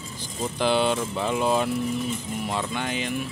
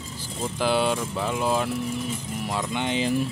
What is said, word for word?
skuter balon mewarnain